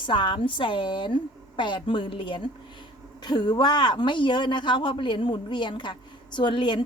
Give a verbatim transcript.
สามแสนแปดหมื่นเหรียญถือว่าไม่เยอะนะคะเพราะเหรียญหมุนเวียนค่ะส่วนเหรียญ